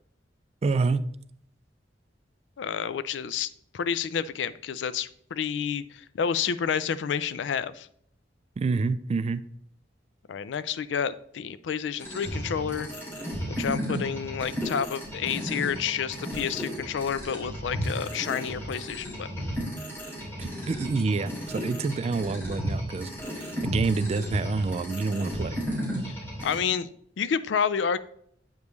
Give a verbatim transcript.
Uh, uh, which is pretty significant because that's pretty, that was super nice information to have. Mm-hmm, mm-hmm. All right, next we got the PlayStation three controller, which I'm putting like top of A tier. It's just the P S two controller, but with like a shinier PlayStation button. Yeah, so they took the analog button out because a game that doesn't have analog, you don't want to play. I mean, you could probably argue,